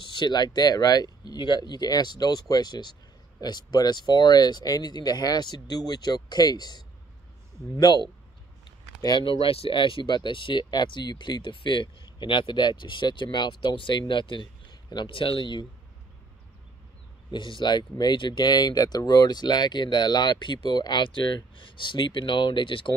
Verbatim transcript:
shit like that, right? You got you can answer those questions. As, but as far as anything that has to do with your case, no. They have no rights to ask you about that shit after you plead the fifth. And after that, just shut your mouth. Don't say nothing. And I'm telling you, this is like major game that the world is lacking, that a lot of people out there sleeping on. They just go